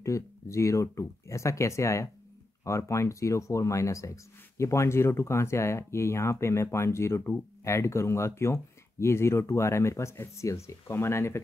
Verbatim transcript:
zero two, ऐसा कैसे आया, और point zero four minus x, ये पॉइंट ज़ीरो टू कहाँ से आया, ये यहाँ पे मैं पॉइंट ज़ीरो टू ऐड करूँगा, क्यों, ये ज़ीरो टू आ रहा है मेरे पास एच सी एल से, कॉमन आयन इफेक्ट